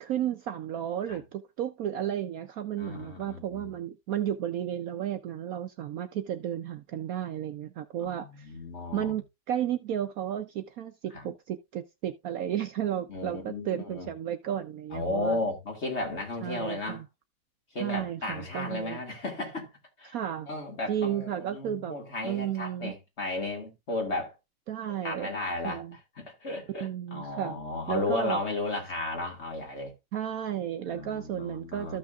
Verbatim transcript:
ขึ้นสามล้อหรือตุ๊กๆหรืออะไรอย่างเงี้ยค่ะมันเหมือนแบบว่าเพราะว่ามันมันอยู่บริเวณละแวกนั้นเราสามารถที่จะเดินหากันได้อะไรอย่างเงี้ยค่ะเพราะว่าอ๋อมันใกล้นิดเดียวเขาก็คิดห้าสิบครับหกสิบเจ็ดสิบอะไรอย่างเงี้ยค่ะเราอืเราก็เตือนคุณแชมป์มไว้ก่อนอะไรอย่างโอ้เงี้ยเพราะว่าเขาคิดแบบนักท่องใช่เที่ยวเลยนะค่ะคิดใช่แบบต่าค่ะงชาติเลยไหมต้องครับ ค่ะ เออแบบจริต้องงค่ะก็คือแบบพูดไทยอืมชัดๆเนี่ยไปเนี่ยพูดแบบได้จำไม่ได้ละ ค่ะอืม อ๋อค่ะเขารู้แล้วก็ ว่าเราไม่รู้ราคาเนาะเอาใหญ่เลยใช่แล้วก็ส่วนนั้นก็จะ